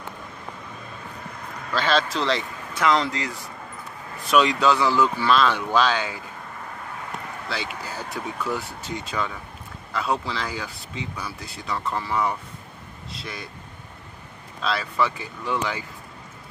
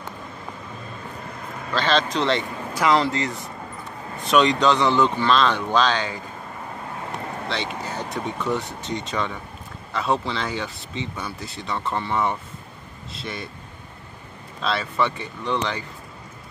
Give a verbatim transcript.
I had to like town this so it doesn't look mad wide. Like it had to be closer to each other. I hope when I hear a speed bump this shit don't come off. Shit. Alright, fuck it. Low life.